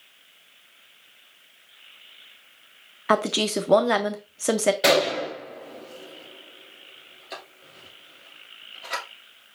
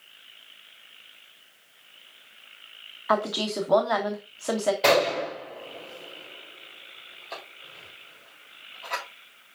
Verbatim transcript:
Add the juice of one lemon, some cinnamon.